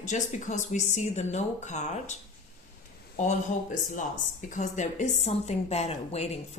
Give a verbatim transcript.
just because we see the no card, all hope is lost, because there is something better waiting for